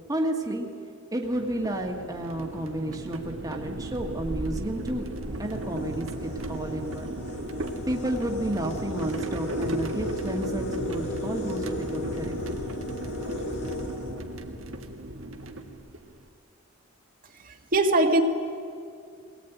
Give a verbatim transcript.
Honestly, it would be like a combination of a talent show, a museum tour, and a comedy skit all in one. People would be laughing non-stop and the kids themselves would almost become characters. Yes, I can